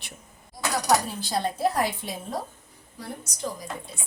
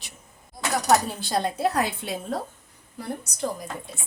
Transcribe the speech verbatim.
ఒక పది నిమిషాలు అయితే హై ఫ్లేమ్లో మనం స్టవ్ మీద పెట్టేస్తాం.